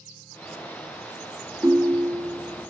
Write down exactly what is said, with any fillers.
(no speech)